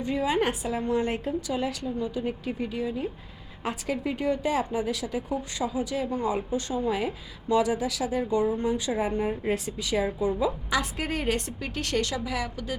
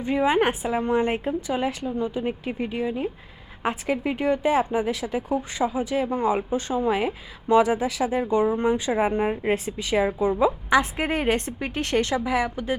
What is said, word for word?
Everyone আসসালামু আলাইকুম। চলে আসলাম নতুন একটি ভিডিও নিয়ে। আজকের ভিডিওতে আপনাদের সাথে খুব সহজে এবং অল্প সময়ে মজাদার স্বাদের গরুর মাংস রান্নার রেসিপি শেয়ার করব। আজকের এই রেসিপিটি সেই সব ভাই আপুদের